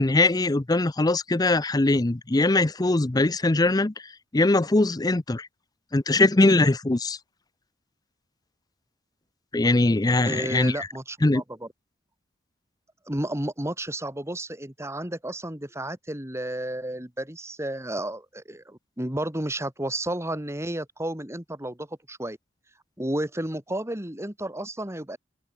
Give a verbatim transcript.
النهائي قدامنا خلاص كده حلين، يا اما يفوز باريس سان جيرمان يا اما يفوز انتر. انت شايف مين اللي هيفوز؟ يعني آه يعني لا، ماتش صعب برضه. م- م- ماتش صعب. بص، انت عندك اصلا دفاعات ال- الباريس آه، برضو مش هتوصلها ان هي تقاوم الانتر لو ضغطوا شويه. وفي المقابل الانتر اصلا هيبقى